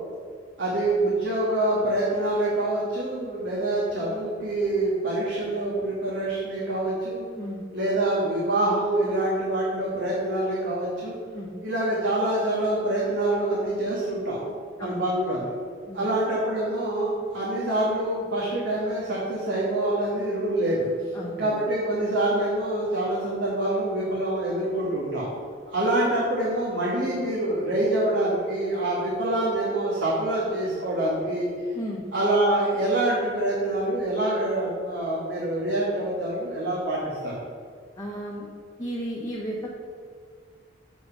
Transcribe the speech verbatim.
అది ఉద్యోగ ప్రయత్నాలే కావచ్చు, లేదా చదువుకి పరీక్షలు ప్రిపరేషనే కావచ్చు, లేదా వివాహం ఇలాంటి వాటిలో ప్రయత్నాలే కావచ్చు. ఇలాగ చాలా చాలా ప్రయత్నాలు అన్నీ చేస్తుంటాం కన్ఫామ్గా. అలాంటప్పుడేమో అన్నిసార్లు ఫస్ట్ టైమే సక్సెస్ అయిపోవాలని రూల్ లేదు. కాబట్టి కొన్నిసార్లు ఏమో చాలా సందర్భాలు విఫలం ఎదుర్కొంటూ ఉంటాం. అలాంటప్పుడేమో మళ్ళీ మీరు రైజ్ అవ్వడానికి, ఆ విఫలాన్ని ఏమో సఫలం చేసుకోవడానికి అలా ఎలాంటి ప్రయత్నాలు, ఎలా మీరు రియాక్ట్ అవుతారు, ఎలా పాటిస్తారు? ఇది ఈ విప